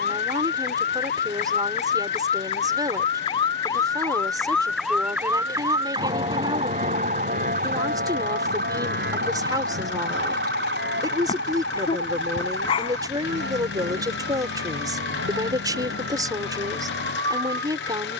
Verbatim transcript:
and I wanted him to put up here as long as he had to stay in this village. But the fellow is such a fool that I cannot make anything out of it. He wants to know if the beam of this house is all right. It was a bleak November morning in the dreary little village of Twelve Trees. The brother chief of the soldiers, and when he had gone he